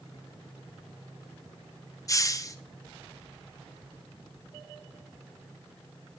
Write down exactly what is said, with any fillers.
(no speech)